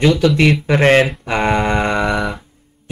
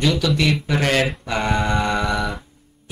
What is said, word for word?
due to different uh,